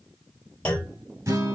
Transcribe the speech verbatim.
(no speech)